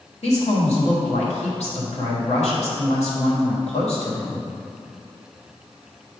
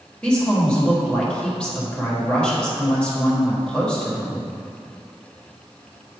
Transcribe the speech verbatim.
These clones look like heaps of dry brushes unless one went close to them.